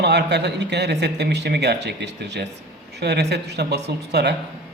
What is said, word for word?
Arkadaşlar ilk önce resetleme işlemi gerçekleştireceğiz. Şöyle reset tuşuna basılı tutarak